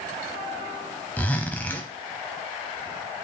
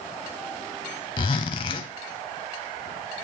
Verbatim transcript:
(no speech)